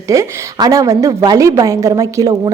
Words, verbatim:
ஆனால் வந்து வலி பயங்கரமாக கீழே ஊன